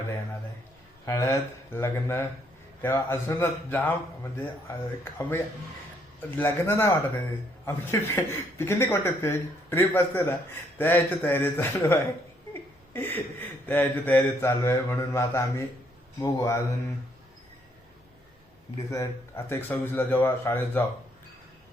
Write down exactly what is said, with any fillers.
येणार आहे हळद लग्न तेव्हा अजूनच जाम म्हणजे आम्ही लग्न नाही वाटत आहे आमची पिकनिक वाटत ट्रिप असते ना त्या ह्याची तयारी चालू आहे त्या ह्याची तयारी चालू आहे म्हणून मग आता आम्ही बघू अजून डिसाईड आता एक सव्वीसला जेव्हा शाळेत जाऊ